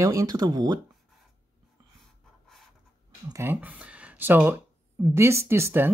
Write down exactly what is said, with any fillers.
into the wood. Okay, so this distance